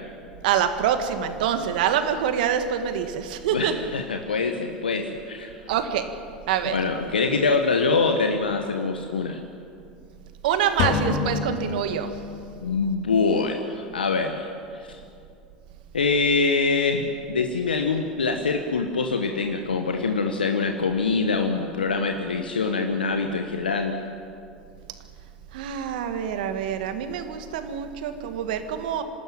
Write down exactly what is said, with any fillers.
A la próxima, entonces. A lo mejor ya después me dices. Puede ser, puede ser. Ok, a ver. Bueno, ¿quieres que te haga otra yo o te animas a hacer vos una? Una más y después continúo yo. Bueno, a ver. Eh, decime algún placer culposo que tengas, como por ejemplo, no sé, alguna comida, un programa de televisión, algún hábito en general. A ver, a ver, a mí me gusta mucho como ver como